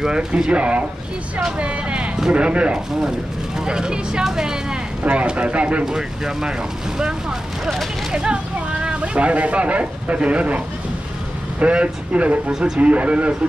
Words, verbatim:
气消哦。气消袂咧。不了没有？你气消袂咧。哇，大大杯不会加卖哦。不然看，可你给到看啦，无你。来，我大哥，再点那种。呃，一那个不是汽油的，那是。